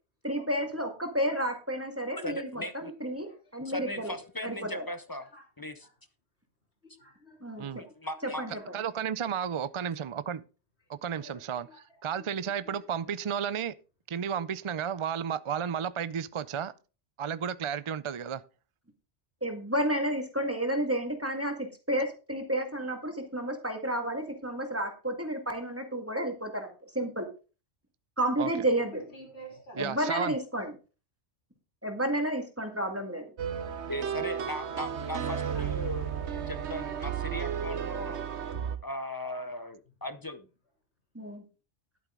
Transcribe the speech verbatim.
Three pairs లో ఒక్క పేరు రాకపోయినా సరే మీనింగ్ మొత్తం త్రీ అండ్ ఫస్ట్ పేర్ నేను చెప్పేస్తా ప్లీజ్. కాదు ఒక్క నిమిషం ఆగు, ఒక్క నిమిషం ఒక ఒక్క నిమిషం శ్రావణ్. కాదు ఫెలిషా, ఇప్పుడు పంపించిన వాళ్ళని కిందికి పంపించినాక వాళ్ళు వాళ్ళని మళ్ళీ పైకి తీసుకోవచ్చా? వాళ్ళకి కూడా క్లారిటీ ఉంటది కదా. ఎవరినైనా తీసుకోండి, ఏదైనా చేయండి, కానీ ఆ సిక్స్ పేర్స్ త్రీ పేర్స్ అన్నప్పుడు సిక్స్ మెంబర్స్ పైకి రావాలి. సిక్స్ మెంబర్స్ రాకపోతే వీళ్ళు పైన ఉన్న టూ కూడా వెళ్ళిపోతారు. అంతే, సింపుల్, కాంప్లికేట్ చేయొద్దు. ఎవరినైనా తీసుకోండి, ఎవరినైనా తీసుకోండి, ప్రాబ్లం లేదు. అర్జున్